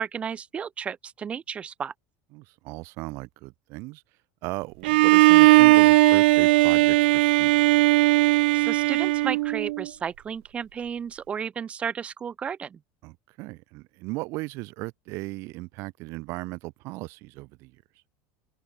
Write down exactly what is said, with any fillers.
organize field trips to nature spots. Those all sound like good things. Uh, what are some examples of Earth Day projects for students? So, students might create recycling campaigns or even start a school garden. Okay. And in what ways has Earth Day impacted environmental policies over the years?